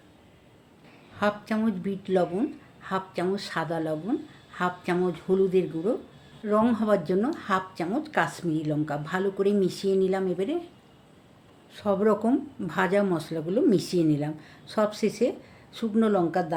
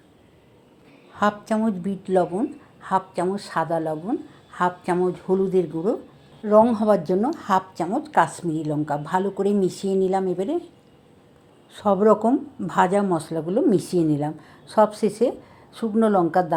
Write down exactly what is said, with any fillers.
Half চামচ bit লবণ, half চামচ সাদা লবণ, হাফ চামচ হলুদের গুঁড়ো, রং হওয়ার জন্য হাফ চামচ কাশ্মীরি লঙ্কা ভালো করে মিশিয়ে নিলাম। এবারে সব রকম ভাজা মশলাগুলো মিশিয়ে নিলাম। সব শেষে শুকনো লঙ্কার